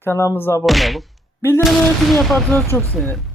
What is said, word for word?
Kanalımıza abone olup bildirim yönetimi yaparsanız çok sevinirim.